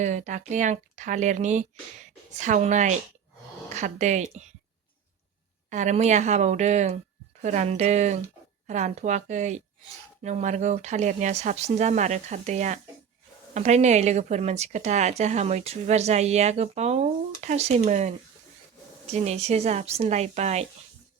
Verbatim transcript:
दाख्लै आं थालिरनि सावनाय खारदै आरो मैया हाबावदों फोरानदों रानथ'वाखै नंमारगौ थालिरनिया साबसिन जामारो खारदैया। ओमफ्राय नै लोगोफोर मोनसे खोथा, जोंहा मैथ्रु बिबार जायैया गोबावथारसैमोन, दिनैसो जाफिनलायबाय।